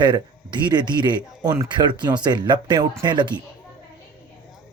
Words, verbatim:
फिर धीरे धीरे उन खिड़कियों से लपटें उठने लगी।